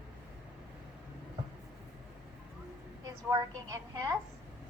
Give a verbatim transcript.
He's working in his